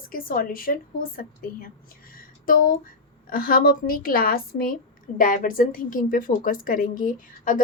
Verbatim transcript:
उसके सॉल्यूशन हो सकते हैं। तो हम अपनी क्लास में डाइवर्जेंट थिंकिंग पे फोकस करेंगे। अगर